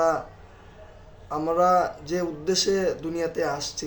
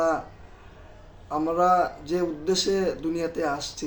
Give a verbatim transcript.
আমরা যে উদ্দেশ্যে দুনিয়াতে আসছি